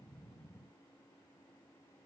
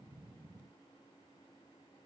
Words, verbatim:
(no speech)